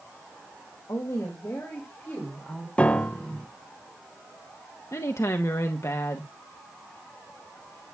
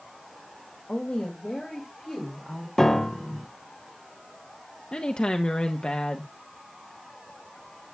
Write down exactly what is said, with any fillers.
Only a very few out of Anytime you're in bad